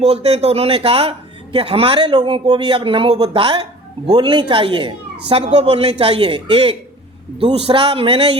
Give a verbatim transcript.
बोलते हैं तो उन्होंने कहा कि हमारे लोगों को भी अब नमो बुद्धाय बोलनी चाहिए, सबको बोलनी चाहिए। एक दूसरा, मैंने